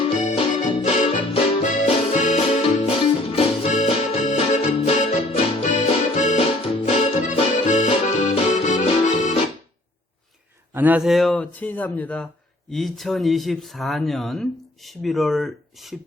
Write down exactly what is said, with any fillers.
안녕하세요, 최이사입니다. 이천이십사 년 십일월